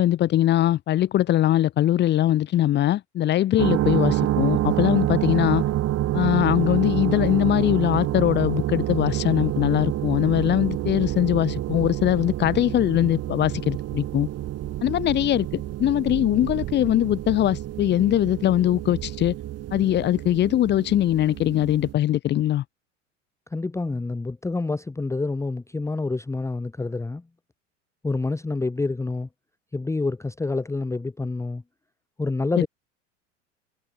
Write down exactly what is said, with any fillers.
வந்து பார்த்தீங்கன்னா, பள்ளிக்கூடத்துலலாம் இல்ல கல்லூரிலலாம் வந்துட்டு நம்ம இந்த லைப்ரரியில போய் வாசிப்போம். அப்பலாம் வந்து பார்த்தீங்கன்னா, அ அங்க வந்து இதெல்லாம் இந்த மாரி உள்ள ஆத்தரோட புக் எடுத்து வாசிச்சா நமக்கு நல்லாயிருக்கும். அந்த மாரிலாம் வந்து தேர்வு செஞ்சு வாசிப்போம். ஒரு சிலர் வந்து கதைகள் வந்து ப- வாசிக்கிறது பிடிக்கும். அந்த மாரி நெறைய இருக்கு. இந்த மாதிரி உங்களுக்கு வந்து புத்தக வாசிப்பு எந்த விதத்தில வந்து ஊக்குவிச்சுச்சு? அது எ அதுக்கு எது உதவுச்சுன்னு நீங்க நினைக்கிறீங்க? அத என்ட்ட பகிர்ந்துக்கிறீங்களா? கண்டிப்பாங்க. இந்த புத்தகம் வாசிப்புன்றது ரொம்ப முக்கியமான ஒரு விஷயமா நான் வந்து கருதுறேன். ஒரு மனுஷன் நம்ம எப்படி இருக்கணும்? எப்படி ஒரு கஷ்ட காலத்தில நம்ம எப்படி பண்ணணும்? ஒரு நல்ல சரி.